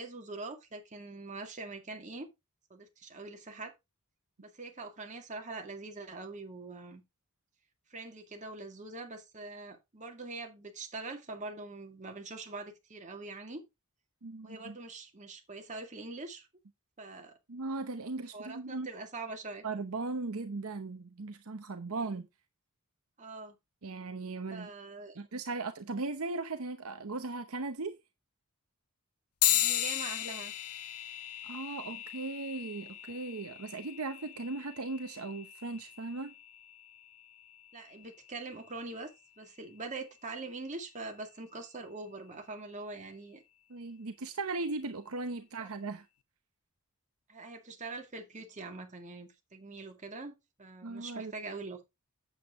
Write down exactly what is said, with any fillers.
وظراف، لكن معرفش امريكان ايه، صادفتش قوي لسه حد. بس هي كأوكرانية صراحة لا، لذيذة قوي وفريندلي كده ولذوذة. بس برضو هي بتشتغل، فبرضو ما بنشوفش بعض كتير قوي يعني. وهي برضو مش مش كويسة قوي في الانجليش، اه ده الانجليش فحواراتنا بتاعهم بتبقى صعبة شوية. خربان جدا، الانجليش بتاعهم خربان اه يعني. ف ما ما تدوس عليه قط... طب هي ازاي راحت هناك؟ جوزها كندي؟ هي جاية مع أهلها. اه اوكي اوكي، بس اكيد بيعرفوا يتكلموا حتى انجليش او فرنش، فاهمة؟ لا، بتتكلم أوكراني بس بس بدأت تتعلم انجليش، فبس مكسر اوفر بقى، فاهمة اللي هو يعني. دي بتشتغل ايه دي بالاوكراني بتاعها ده؟ هي بتشتغل في البيوتي عامة، يعني في التجميل وكده، فمش اه محتاجة قوي اللغة.